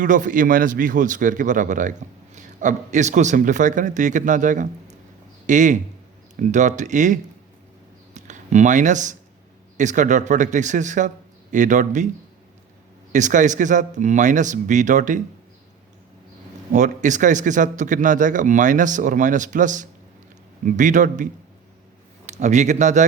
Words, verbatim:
Root of A minus B whole square के बराबर आएगा। अब इसको सिंप्लीफाई करें तो ये कितना आ जाएगा, ए डॉट ए माइनस इसका डॉट प्रोडक्ट इसके साथ ए डॉट बी, इसका इसके साथ माइनस बी डॉट ए, और इसका इसके साथ तो कितना आ जाएगा, माइनस और minus plus B dot B. अब ये कितना आ जाएगा,